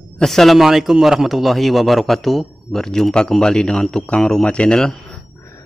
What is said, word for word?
Assalamualaikum warahmatullahi wabarakatuh. Berjumpa kembali dengan Tukang Rumah Channel.